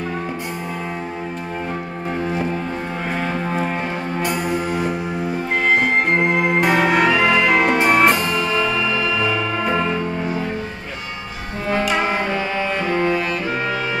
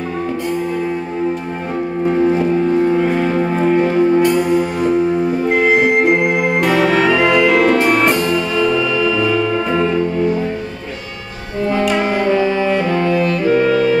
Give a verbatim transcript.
(no speech)